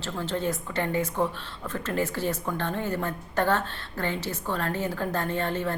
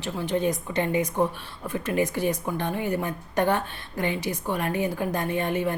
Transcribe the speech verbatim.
కొంచెం కొంచెం చేసుకో టెన్ డేస్కో ఫిఫ్టీన్ డేస్కి చేసుకుంటాను. ఇది మెత్తగా గ్రైండ్ చేసుకోవాలండి, ఎందుకంటే ధనియాలు ఇవన్నీ